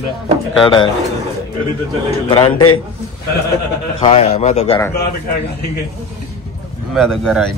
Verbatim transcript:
कड़ा है परांठे खाया मैं तो घर मैं तो घर आई